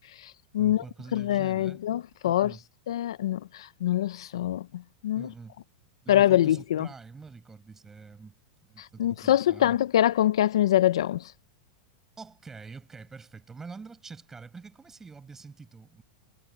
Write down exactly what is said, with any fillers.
Un Non qualcosa del genere? credo, Mh. forse, no, non lo so, non lo Mh-mh. so, però L'hanno è fatto su bellissimo. Prime, ricordi se è stato Mm, fatto So su Prime? soltanto che era con Catherine Zeta-Jones. Ok, ok, perfetto. Me lo andrò a cercare perché è come se io abbia sentito